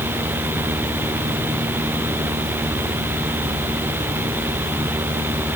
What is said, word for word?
(no speech)